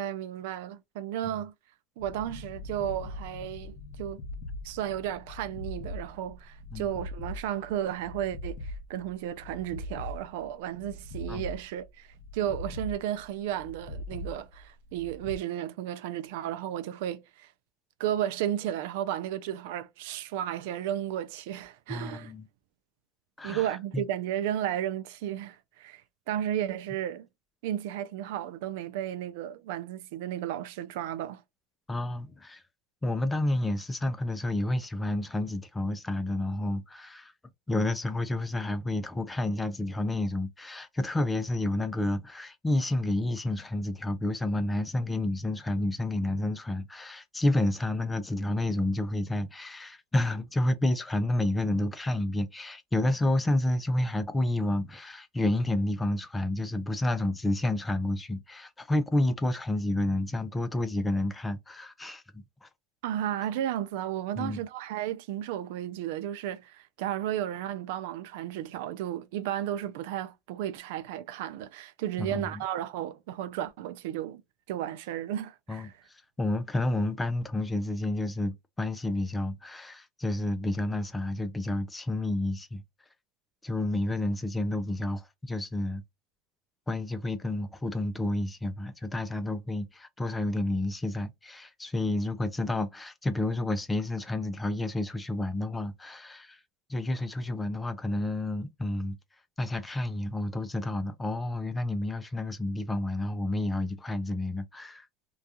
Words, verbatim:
哎，明白了。反正我当时就还就算有点儿叛逆的，然后嗯就什么上课还会跟同学传纸条，然后晚自习嗯也是，就我甚至跟很远的那个一个位置那个同学传纸条，然后我就会胳膊伸起来，然后把那个纸团儿唰一下扔过去，嗯，一个晚上就感觉扔来扔去。当时也是运气还挺好的，都没被那个晚自习的那个老师抓到。啊，我们当年也是上课的时候也会喜欢传纸条啥的，然后有的时候就是还会偷看一下纸条内容，就特别是有那个异性给异性传纸条，比如什么男生给女生传，女生给男生传，基本上那个纸条内容就会在，就会被传的每个人都看一遍，有的时候甚至就会还故意往远一点的地方传，就是不是那种直线传过去。他会故意多传几个人，这样多多几个人看。啊，这样子啊，我们当时嗯都还挺守规矩的，就是假如说有人让你帮忙传纸条，就一般都是不太不会拆开看的，就直接拿嗯到，然后然后转过去就就完事儿了。嗯，我们可能我们班同学之间就是关系比较，就是比较那啥，就比较亲密一些，就每个人之间都比较就是关系会更互动多一些吧，就大家都会多少有点联系在，所以如果知道，就比如如果谁是传纸条夜睡出去玩的话，就夜睡出去玩的话，可能嗯。大家看一眼，哦，都知道的。哦，原来你们要去那个什么地方玩，然后我们也要一块之类的。